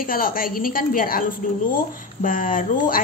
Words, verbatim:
Kalau kayak gini kan biar halus dulu, baru